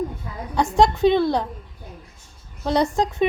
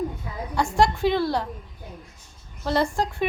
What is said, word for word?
আস্তাগফিরুল্লাহ বল আস্তাগফিরুল্লাহ।